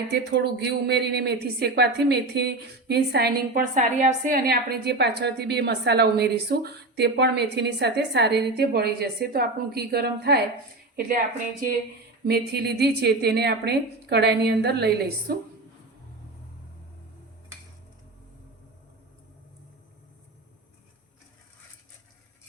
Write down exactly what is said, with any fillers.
રીતે થોડું ઘી ઉમેરીને મેથી શેકવાથી મેથીની શાઇનિંગ પણ સારી આવશે અને આપણે જે પાછળથી બે મસાલા ઉમેરીશું તે પણ મેથીની સાથે સારી રીતે ભળી જશે। તો આપણું ઘી ગરમ થાય એટલે આપણે જે મેથી લીધી છે તેને આપણે કડાઈની અંદર લઈ લઈશું।